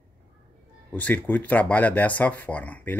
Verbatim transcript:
O circuito trabalha dessa forma, beleza?